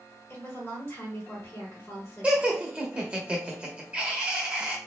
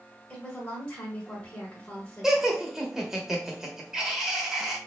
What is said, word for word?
It was a long time before Pierre could fall asleep that night.